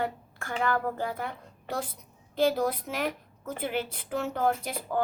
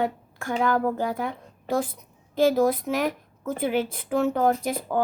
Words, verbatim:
खराब हो गया था तो उसके दोस्त ने कुछ रेडस्टोन टॉर्चेस और